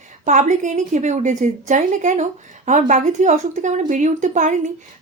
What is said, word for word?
Public এই নিয়ে খেপে উঠেছে। জানি না কেন আমার বাঘের থেকে অশোক থেকে আমরা বেরিয়ে উঠতে পারিনি।